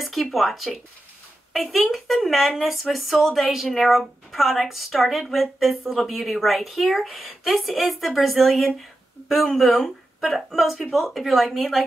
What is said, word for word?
Just keep watching. I think the madness with Sol de Janeiro products started with this little beauty right here. This is the Brazilian Boom Boom, but most people, if you're like me, like